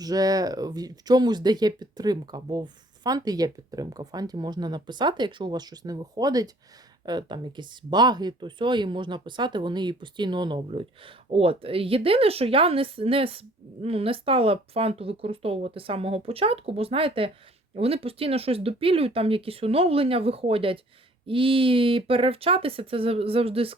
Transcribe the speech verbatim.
вже в чомусь, де є підтримка, бо в Фанти є підтримка. В Фанті можна написати, якщо у вас щось не виходить, там якісь баги, то все, їм можна писати, вони її постійно оновлюють. От. Єдине, що я не, не, ну, не стала Фанту використовувати з самого початку, бо, знаєте, вони постійно щось допілюють, там якісь оновлення виходять, і перевчатися це завжди